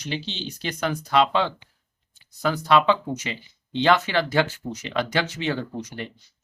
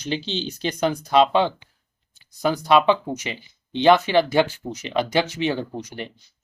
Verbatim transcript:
कि इसके संस्थापक संस्थापक पूछे या फिर अध्यक्ष पूछे, अध्यक्ष भी अगर पूछ दे